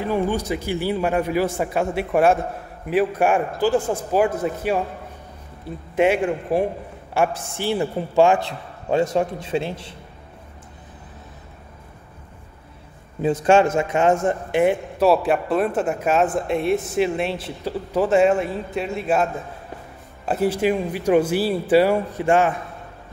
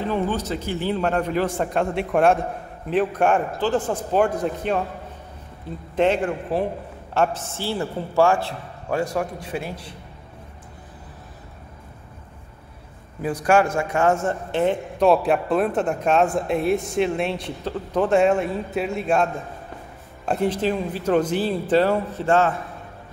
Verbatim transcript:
Um lustre aqui lindo, maravilhoso, essa casa decorada. Meu cara, todas essas portas aqui, ó, integram com a piscina, com o pátio. Olha só que diferente. Meus caros, a casa é top. A planta da casa é excelente, toda ela interligada. Aqui a gente tem um vitrozinho, então, que dá